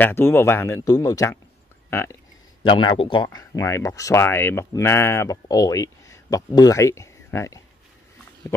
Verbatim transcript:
cả túi màu vàng đến túi màu trắng. Đấy. Dòng nào cũng có, ngoài bọc xoài, bọc na, bọc ổi, bọc bưởi. Đấy.